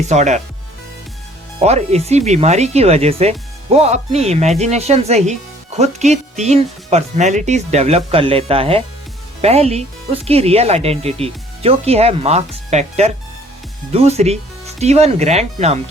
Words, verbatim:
Disorder, और इसी बीमारी की वजह से वो अपनी इमेजिनेशन से ही खुद की तीन पर्सनैलिटीज डेवलप कर लेता है। पहली उसकी रियल आइडेंटिटी जो कि है मार्क स्पेक्टर, दूसरी स्टीवन ग्रैंट नाम